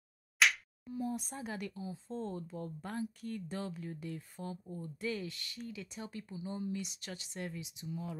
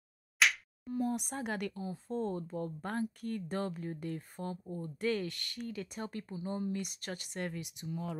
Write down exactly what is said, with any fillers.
More saga dey unfold, but Banky W dey form Ode. She dey tell people no miss church service tomorrow.